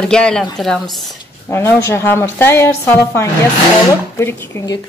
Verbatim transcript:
Gələn tiramiz. Yəni, hamur təyər, salafan gəz olub, bir iki gün